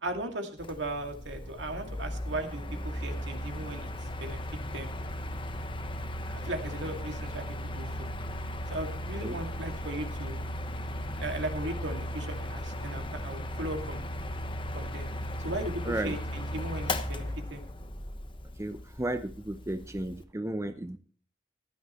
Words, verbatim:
I don't want us to talk about it. I want to ask, why do people fear change even when it's benefit them? I feel like there's a lot of reasons why people do so. So I really want like for you to uh, elaborate on each of us, and I'll, I'll follow up from, from there. So why do people fear Right. change even when it's benefit them? Okay. Why do people fear change even when it